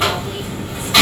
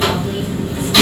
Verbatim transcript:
(no speech)